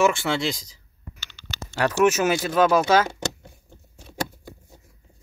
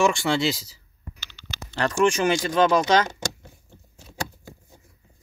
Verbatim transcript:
торкс на десять. Откручиваем эти два болта.